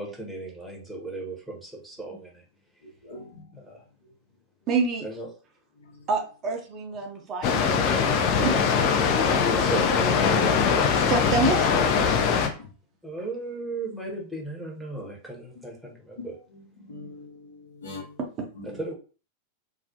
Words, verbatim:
alternating lines or whatever from some song, and I, uh, maybe uh, Earth, Wind and Fire. Oh, might have been. I don't know. I can't. I can't remember. I thought it